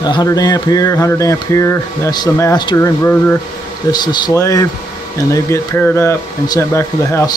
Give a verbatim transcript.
one hundred amp here, one hundred amp here. That's the master inverter. This is the slave, and they get paired up and sent back to the house.